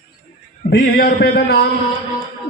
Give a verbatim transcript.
बीस हजार रुपये का नाम